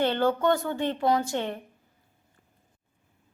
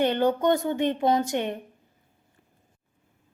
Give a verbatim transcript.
તે લોકો સુધી પહોંચે।